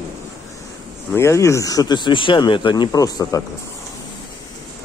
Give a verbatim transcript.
Ну, я вижу, что ты с вещами, это не просто так.